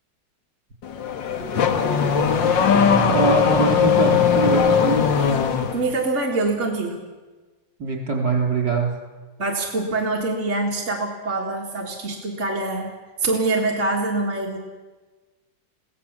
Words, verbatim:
A minha está tudo bem, Diogo, e contigo? Comigo também, obrigado. Pá, desculpa, não atendi antes, estava ocupada. Sabes que isto calha. Sou mulher da casa, no meio de